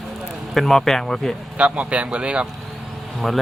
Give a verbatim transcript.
เป็นหม้อแปลงป่ะพี่ครับหม้อแปลงหมดเลยครับหมดเลย